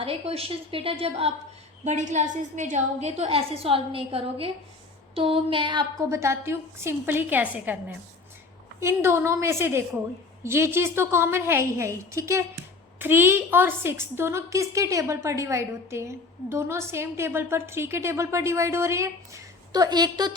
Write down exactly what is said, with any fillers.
सारे क्वेश्चंस बेटा जब आप बड़ी क्लासेस में जाओगे तो ऐसे सॉल्व नहीं करोगे, तो मैं आपको बताती हूँ सिंपली कैसे करना है। इन दोनों में से देखो ये चीज़ तो कॉमन है ही है ही, ठीक है। थ्री और सिक्स दोनों किसके टेबल पर डिवाइड होते हैं? दोनों सेम टेबल पर थ्री के टेबल पर डिवाइड हो रहे हैं। तो एक तो